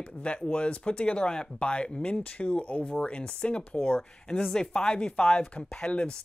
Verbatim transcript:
that was put together by Min two over in Singapore, and this is a five v five competitive